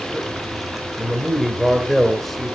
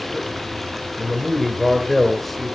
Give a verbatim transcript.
And the movie Varville,